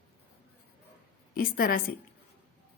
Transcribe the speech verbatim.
इस तरह से।